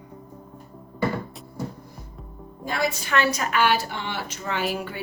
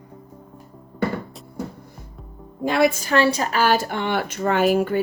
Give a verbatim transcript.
Now it's time to add our dry ingredients.